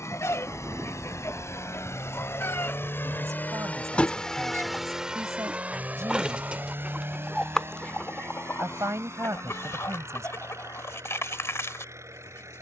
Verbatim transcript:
He has far less expectations. He said, Genie. A fine carpet for the princess.